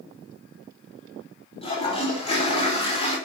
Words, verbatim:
(no speech)